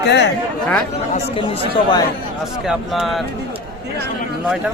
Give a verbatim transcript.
হ্যাঁ আজকে নিশ্চিত ভাই আজকে আপনার নয়টা